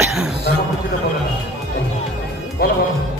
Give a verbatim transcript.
বলো বলো